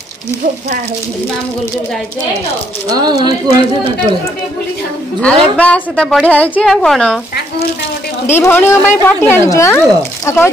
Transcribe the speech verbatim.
अरे बा से बढ़िया कौन दी भौणी पटी आनी